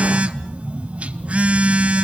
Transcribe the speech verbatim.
(no speech)